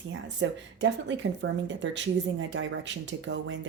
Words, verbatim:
Yeah, so definitely confirming that they're choosing a direction to go in.